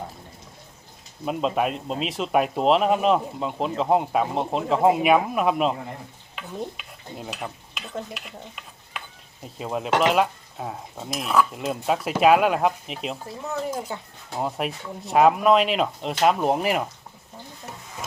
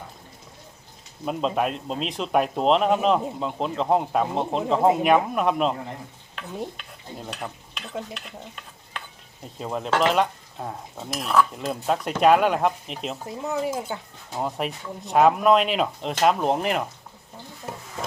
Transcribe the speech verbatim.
มันบ่ตายบ่มีสูตรตายตัวนะครับเนาะบางคนก็ห้องต่ำบางคนก็ห้องย้ำนะครับเนาะนี่แหละครับไอ้เขียวว่าเรียบร้อยละอ่าตอนนี้จะเริ่มตักใส่จานแล้วแหละครับไอ้เขียวใส่หม้อนี่กันกะอ๋อใส่ชามน้อยนี่เนาะเออชามหลวงนี่เนาะ